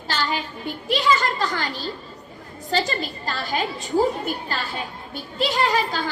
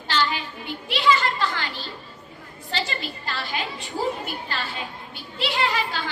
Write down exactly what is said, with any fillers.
है, बिकती है हर कहानी, सच बिकता है, झूठ बिकता है, बिकती है हर कहानी।